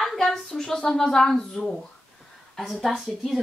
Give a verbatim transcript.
Ganz zum Schluss nochmal sagen, so, also dass wir diese